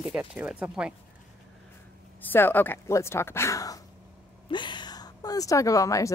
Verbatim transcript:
to get to at some point. So, okay, let's talk about let's talk about my